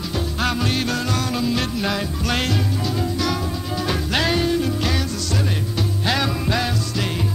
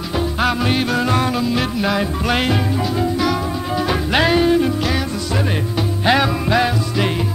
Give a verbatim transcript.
I'm leaving on a midnight plane, land in Kansas City, half past eight.